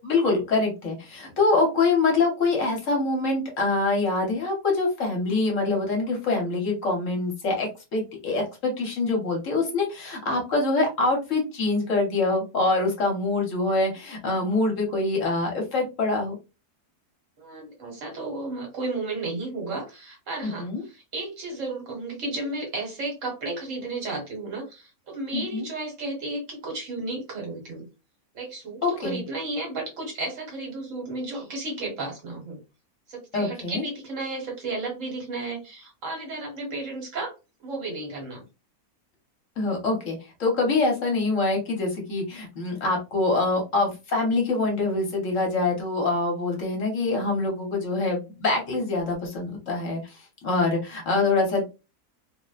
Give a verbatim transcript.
बिल्कुल, करेक्ट है। तो कोई मतलब कोई ऐसा मोमेंट अ, याद है आपको जो फैमिली मतलब होता है ना कि फैमिली के कमेंट्स या एक्सपेक्ट एक्सपेक्टेशन जो बोलते हैं उसने आपका जो है आउटफिट चेंज कर दिया हो और उसका मूड जो है अ, मूड पे कोई अ, इफ़ेक्ट पड़ा हो? अ, ऐसा तो म कोई मोमेंट नहीं होगा। पर हुँ, हाँ, हुँ। एक चीज़ ज़रूर कहूँगी कि जब मैं ऐसे कपड़े खरीदने जाती हूँ ना, तो हुँ, मेरी हुँ। चॉइस कहती है कि कुछ यूनिक खरीदूँ। लाइक सूट तो ओके, खरीदना ही है, बट कुछ ऐसा खरीदूँ सूट में जो किसी के पास ना हो। सबसे ओके। हटके भी दिखना है, सबसे अलग भी दिखना है, और इधर अपने पेरेंट्स का वो भी नहीं करना। अ, ओके। तो कभी ऐसा नहीं हुआ है कि जैसे कि उम, आपको अ अ, फैमिली के पॉइंट ऑफ व्यू से देखा जाए तो अ, बोलते हैं ना कि हम लोगों को जो है बैकलेस ज़्यादा पसंद होता है और अ, थोड़ा-सा